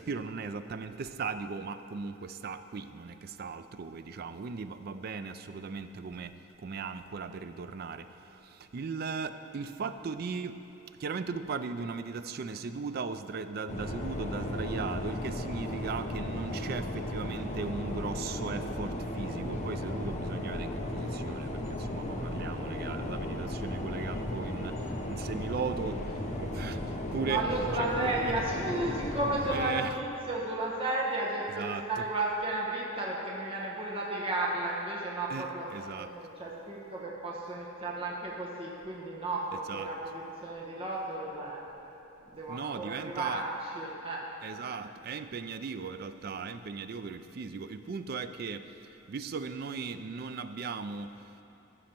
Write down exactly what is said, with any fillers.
Hiro non è esattamente statico, ma comunque sta qui, non è che sta altrove, diciamo, quindi va bene assolutamente come, come ancora per ritornare. Il, il fatto di... Chiaramente tu parli di una meditazione seduta o da, da seduto o da sdraiato, il che significa che non c'è effettivamente un grosso effort fisico. Poi seduto bisogna vedere in che posizione, perché insomma parliamo che la meditazione collegata in, in semiloto pure cioè, siccome sono all'inizio sulla sedia c'è esatto. Stare con la schiena dritta perché mi viene pure da piegarla, invece no, proprio eh, esatto. C'è scritto che posso iniziarla anche così, quindi no, esatto. La posizione di loto devo no, diventa eh. esatto, è impegnativo in realtà, è impegnativo per il fisico. Il punto è che visto che noi non abbiamo